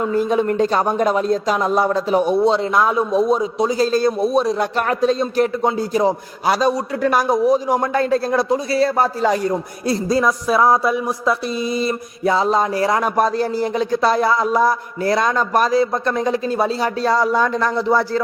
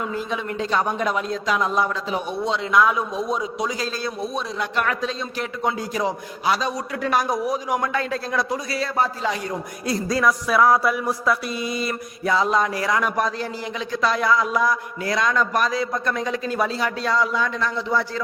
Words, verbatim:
நீங்களும் இன்றைக்கு அவங்கட வழியத்தான் அல்லாஹ்விடத்துல ஒவ்வொரு நாளும் ஒவ்வொரு தொழுகையிலையும் ஒவ்வொரு ரக்காத்திலையும் கேட்டுக்கொண்டிருக்கிறோம். அதை விட்டுட்டு நாங்க ஓதுனோம்டா இன்றைக்கு எங்கட தொழுகையே பாத்திலாகிறோம். இஹ்தினஸ் ஸிராத்தல் முஸ்தகீம், யா அல்லாஹ் நேரான பாதையை நீ எங்களுக்கு தாயா அல்லாஹ், நேரான பாதை பக்கம் எங்களுக்கு நீ வழிகாட்டியா அல்லாஹ்னு நாங்க துஆ செய்றோம்.